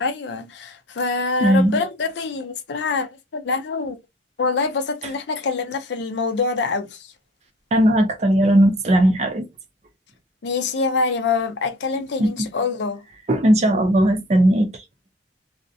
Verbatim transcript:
ايوه. فربنا امم. بجد يسترها على الناس كلها و... والله اتبسطت ان احنا اتكلمنا في الموضوع ده قوي. انا اكتر يا رنا، تسلمي يا حبيبتي. ماشي يا مريم، ببقى اتكلم تاني ان شاء الله. ان شاء الله هستناكي.